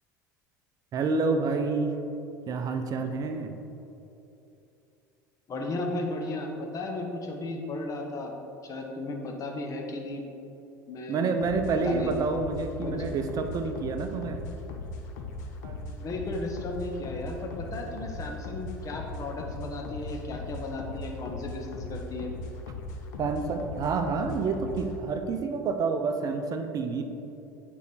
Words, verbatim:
Hello भाई। क्या हाल चाल है? बढ़िया भाई बढ़िया। पता है मैं कुछ अभी पढ़ रहा था, शायद तुम्हें पता भी है कि नहीं। मैं मैंने मैंने पहले पता ये नहीं। बताओ मुझे कि मैंने कुछ डिस्टर्ब तो नहीं किया ना तुम्हें? नहीं, कोई डिस्टर्ब नहीं किया यार, पर पता है तुम्हें सैमसंग क्या प्रोडक्ट्स बनाती है या क्या क्या बनाती है, कौन से बिजनेस करती है? सैमसंग, हाँ हाँ, ये तो कि, हर किसी को पता होगा, सैमसंग टीवी